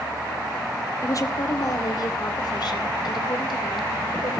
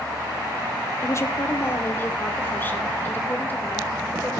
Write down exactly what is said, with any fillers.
It was recorded while awaiting a proper session and according to them, the